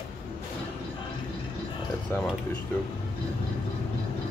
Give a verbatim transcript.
Это самое, ты что?